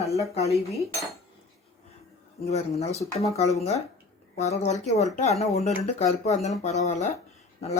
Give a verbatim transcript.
நல்லா கழுவி இங்கே பாருங்க, நல்லா சுத்தமாக கழுவுங்க. வர்றது வரைக்கும் வரட்டும். ஆனால் ஒன்று ரெண்டு கருப்பாக இருந்தாலும் பரவாயில்ல. நல்லா